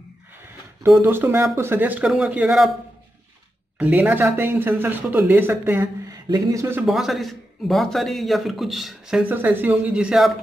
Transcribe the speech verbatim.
तो दोस्तों मैं आपको सजेस्ट करूंगा कि अगर आप लेना चाहते हैं इन सेंसर्स को तो ले सकते हैं, लेकिन इसमें से बहुत सारी बहुत सारी या फिर कुछ सेंसर्स ऐसी होंगी जिसे आप